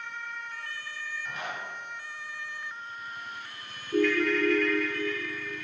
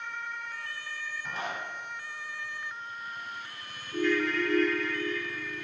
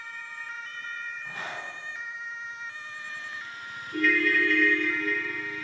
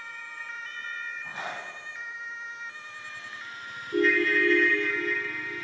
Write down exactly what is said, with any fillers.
(no speech)